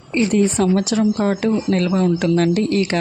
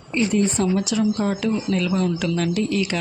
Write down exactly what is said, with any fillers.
ఇది సంవత్సరం పాటు నిల్వ ఉంటుందండి. ఈ